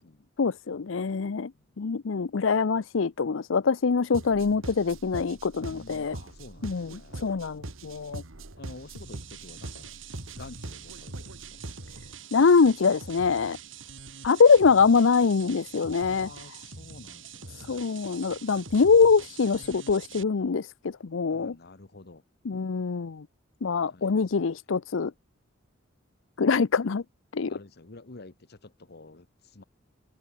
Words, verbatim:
そうですよね。うん、うん、羨ましいと思います。私の仕事はリモートじゃできないことなので。ああ、そうなんうですね。ん、そうなんですね。あの、お仕事行くときはなんか、ランチでどっか行くんですか？ランチがですね、食べる暇があんまないんですよね。ああ、そうなんですね。そう、なんか、だ美容師の仕事をしてるんですけどああ、も、なるほど。うーん、まあ、はい。おにぎり一つぐらいかなっていう。あれですよ、裏裏行ってちょちょっとこう、つま